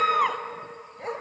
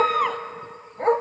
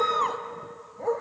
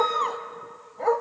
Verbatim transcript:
(no speech)